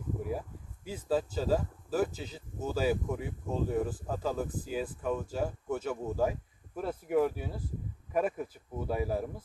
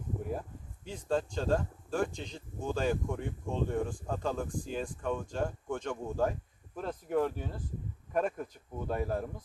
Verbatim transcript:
buraya. Biz Datça'da dört çeşit buğdaya koruyup kolluyoruz. Atalık, Siyez, Kavılca, Koca buğday. Burası gördüğünüz kara kılçık buğdaylarımız.